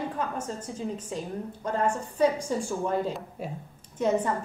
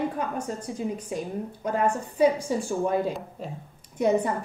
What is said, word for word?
Den kommer så til din eksamen, og der er så fem sensorer i dag. Ja. De er alle sammen